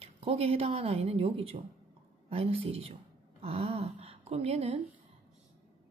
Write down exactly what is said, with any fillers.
거기에 해당하는 i는 여기죠. 마이너스 일이죠. 아, 그럼 얘는